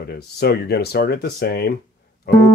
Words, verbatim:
It is. So you're going to start at the same. O